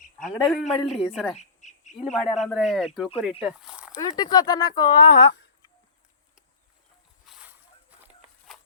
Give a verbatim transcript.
ಅಂಗಡಿಯಾಗ ಹಿಂಗೆ ಮಾಡಿಲ್ರಿ ಸರ, ಇಲ್ಲಿ ಮಾಡ್ಯಾರ ಅಂದ್ರೆ ತಿಳ್ಕೊರಿ. ಇಟ್ಟು ಇಟ್ಟಕ್ಕೆ ತನಕ